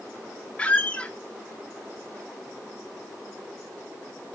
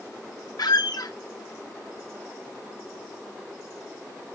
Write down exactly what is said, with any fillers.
(no speech)